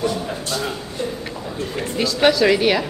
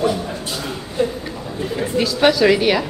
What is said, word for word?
This pass already, yeah?